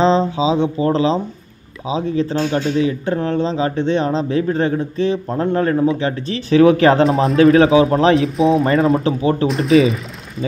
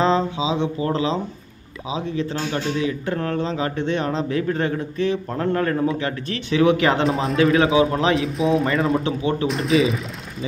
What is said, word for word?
ஆக போடலாம். ஆகுக்கு எத்தனை நாள் காட்டுது? எட்டரை நாள் தான் காட்டுது. ஆனால் பேபி ட்ராகனுக்கு பன்னெண்டு நாள் என்னமோ காட்டுச்சு. சரி, ஓகே, அதை நம்ம அந்த வீடியோவில் கவர் பண்ணலாம். இப்போ மைனரை மட்டும் போட்டு விட்டுட்டு